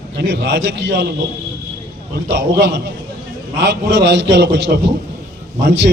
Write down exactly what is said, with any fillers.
కానీ రాజకీయాలలో కొంత అవగాహన, నాకు కూడా రాజకీయాలకు వచ్చినప్పుడు మంచి